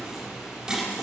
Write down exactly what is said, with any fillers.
(no speech)